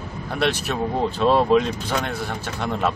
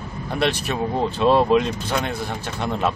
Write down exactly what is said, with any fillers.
한 달 지켜보고 저 멀리 부산에서 장착하는 랍